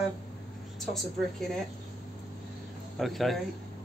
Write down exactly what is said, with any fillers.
Uh, toss a brick in it. Okay.